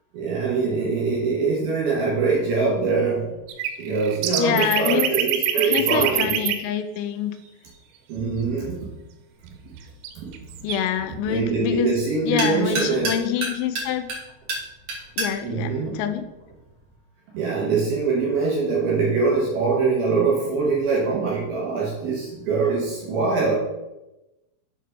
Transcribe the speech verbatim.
Yeah, I mean, he, he- he's doing a great job there because you know his Yeah, character he's is very he's funny. iconic, I think. Hmm. Yeah, I mean, but the, the, the because scene you yeah, when she, when mentioned. he he said yeah, yeah, tell me. Yeah, and the scene when you mentioned that when the girl is ordering a lot of food, he's like, "Oh my gosh, this girl is wild."